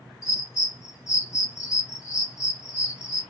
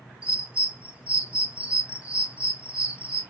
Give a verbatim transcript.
(no speech)